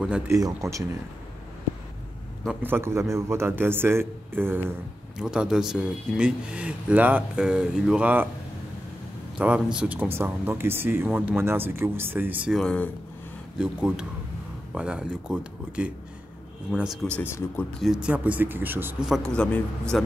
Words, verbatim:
et on continue. Donc une fois que vous avez votre adresse euh, votre adresse euh, email, là euh, il aura, ça va venir sortir comme ça. Donc ici ils vont demander à ce que vous saisissez euh, le code. Voilà le code, ok. Vous demandez à ce que vous saisissez le code. Je tiens à préciser quelque chose. Une fois que vous avez vous avez